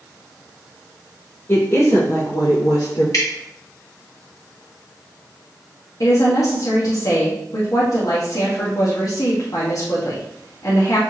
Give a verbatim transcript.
It isn't like what it was thirty. It is unnecessary to say with what delight Sandford was received by Miss Woodley, and the happy